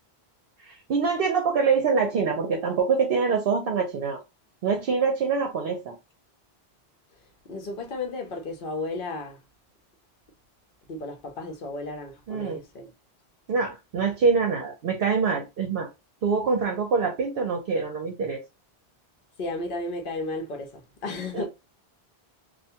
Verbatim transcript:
Y no entiendo por qué le dicen la china, porque tampoco es que tiene los ojos tan achinados. No es china, china japonesa. Supuestamente porque su abuela, tipo los papás de su abuela eran japoneses. Mm. No, no es china nada. Me cae mal. Es más, tuvo con Franco Colapinto, no quiero, no me interesa. Sí, a mí también me cae mal por eso.